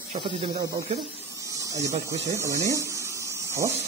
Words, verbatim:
شوف ايدي من الاول بقول كده، ادي بقى كويسه اهي الاولانيه خلاص.